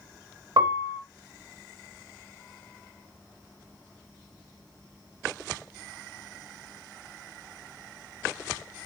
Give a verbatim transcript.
(no speech)